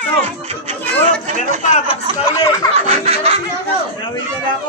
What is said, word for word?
Meron pa, bakas ka ulit. Gawin ko na ako.